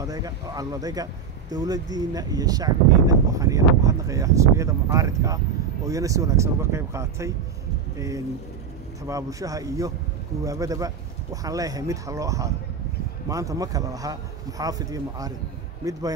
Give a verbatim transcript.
odayga alla odayga dawladdiina iyo shacbigiina waxaan iyana u hadnaqayaa xisbiyada mucaaridka ah oo iyana si wanaagsan uga qayb qaatay een tabaabushaha iyo guwaabadaba waxaan leeyahay mid hal loo ahaado maanta ma kala laha muxaafid iyo mucaarid mid